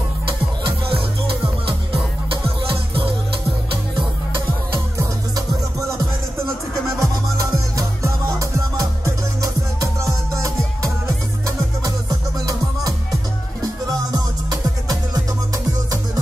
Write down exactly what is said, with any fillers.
(no speech)